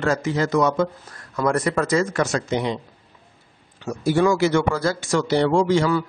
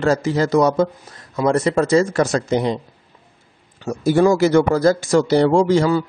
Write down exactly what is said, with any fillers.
रहती है तो आप हमारे से परचेज कर सकते हैं। इग्नो के जो प्रोजेक्ट्स होते हैं वो भी हम